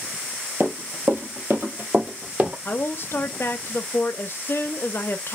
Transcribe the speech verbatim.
I will start back to the fort as soon as I have